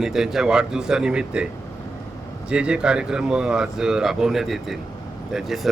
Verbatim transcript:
आणि त्यांच्या वाढदिवसानिमित्त जे जे कार्यक्रम आज राबवण्यात येतील त्यांचे